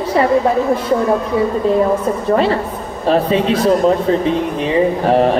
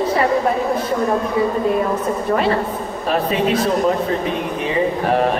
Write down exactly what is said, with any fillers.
Everybody who showed up here today also to join us. Uh, thank you so much for being here. Uh,